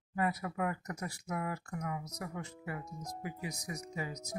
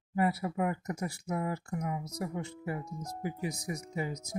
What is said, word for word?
Merhaba arkadaşlar, kanalımıza hoş geldiniz. Bugün sizler için